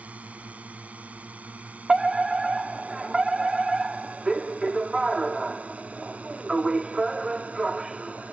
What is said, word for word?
This is a fire alarm. Await further instructions.